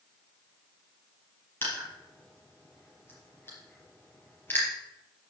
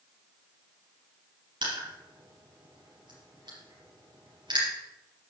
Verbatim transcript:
(no speech)